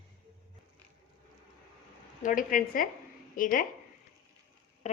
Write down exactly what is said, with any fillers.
ನೋಡಿ ಫ್ರೆಂಡ್ಸ್, ಈಗ